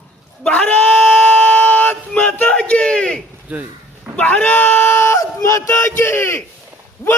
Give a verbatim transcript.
भारत माता की जय, भारत माता की।